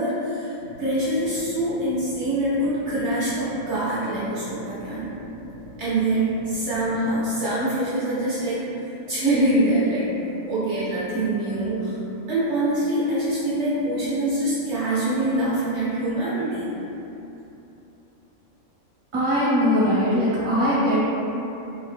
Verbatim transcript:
Pressure is so insane it could crush a car like a soda can. And yet, somehow, some fishes are just like chilling there, like, okay, nothing new. And honestly, I just feel like ocean is just casually laughing at humanity. I know, right? Like, I get